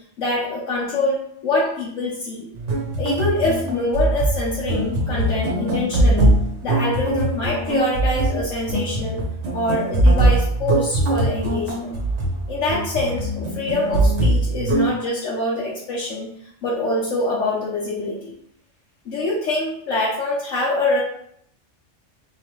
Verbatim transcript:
that control what people see. Even if no one is censoring content intentionally, the algorithm might prioritize a sensational or a device post for the engagement. In that sense, freedom of speech is not just about the expression but also about the visibility. Do you think platforms have a